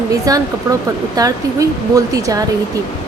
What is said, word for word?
बेजान कपड़ों पर उतारती हुई बोलती जा रही थी।